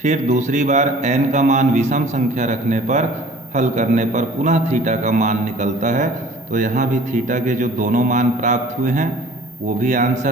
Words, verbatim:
फिर दूसरी बार n का मान विषम संख्या रखने पर हल करने पर पुनः थीटा का मान निकलता है। तो यहाँ भी थीटा के जो दोनों मान प्राप्त हुए हैं वो भी आंसर